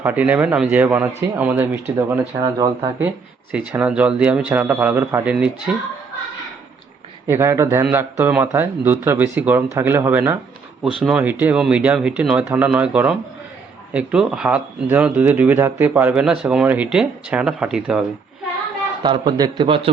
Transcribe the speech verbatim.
ফাটিয়ে নেবেন। আমি যেভাবে বানাচ্ছি, আমাদের মিষ্টি দোকানে ছানা জল থাকে, সেই ছানার জল দিয়ে আমি ছানাটা ভালো করে ফাটিয়ে নিচ্ছি। এখানে একটা ধ্যান রাখতে হবে মাথায়, দুধটা বেশি গরম থাকলে হবে না, উষ্ণ হিটে এবং মিডিয়াম হিটে, নয় ঠান্ডা নয় গরম, একটু হাত যেন দুধে ডুবে থাকতে পারবে না সেরকম হিটে ছানাটা ফাটিতে হবে। তারপর দেখতে পাচ্ছ